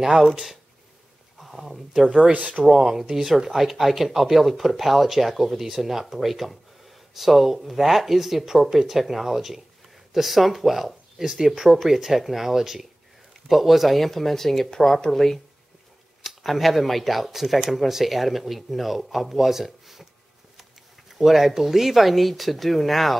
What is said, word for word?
out. Um, they're very strong. These are I, I can I'll be able to put a pallet jack over these and not break them. So that is the appropriate technology. The sump well is the appropriate technology. But was I implementing it properly? I'm having my doubts. In fact, I'm going to say adamantly no, I wasn't. What I believe I need to do now